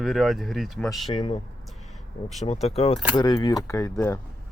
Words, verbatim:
Перевіряти, гріть машину. В общем, отака от перевірка йде.